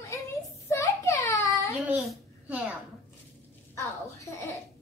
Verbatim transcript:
Any second. You mean him. Oh.